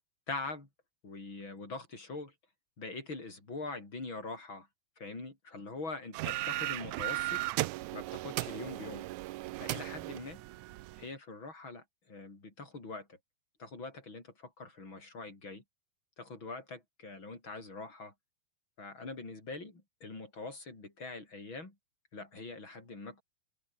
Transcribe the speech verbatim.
تعب و وضغط شغل، بقية الأسبوع الدنيا راحة، فاهمني؟ فاللي هو أنت بتاخد المتوسط، ما بتاخدش اليوم بيومه، فإلى حدٍ ما هي في الراحة لأ، آآ بتاخد وقتك، بتاخد وقتك اللي أنت تفكّر في المشروع الجاي، بتاخد وقتك آه، لو أنت عايز راحة. فأنا بالنسبة لي المتوسط بتاع الأيام لأ، هي إلى حدٍ ما